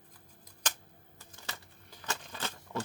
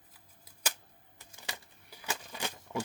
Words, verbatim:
(no speech)